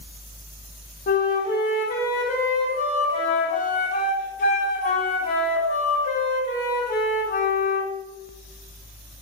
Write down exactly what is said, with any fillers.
(no speech)